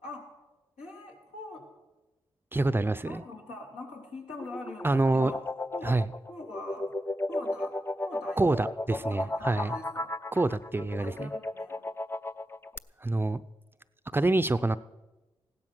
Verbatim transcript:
あ、えー、こ聞いたことありまう、す？なんかまた、なんか聞いたことあるような。あの、こう、はい。こうが、こうだ、こうだよね。コーダですこうだ、ね。こうはい。だですか。コーダっていう映画ですね。あの、アカデミー賞かな